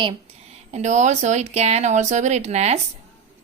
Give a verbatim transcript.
And also it can also be written as